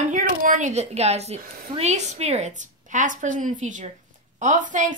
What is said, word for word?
I'm here to warn you that, guys, that three spirits, past, present, and future, of Thanksgiving